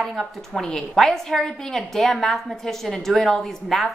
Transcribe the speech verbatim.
adding up to twenty-eight? Why is Harry being a damn mathematician and doing all these math